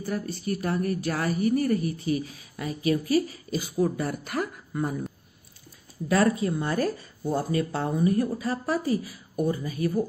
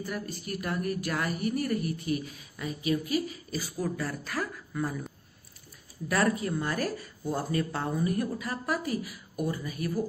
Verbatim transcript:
तरफ इसकी टांगे जा ही नहीं रही थी क्योंकि इसको डर था मन में। डर के मारे वो अपने पाँव नहीं उठा पाती और न ही वो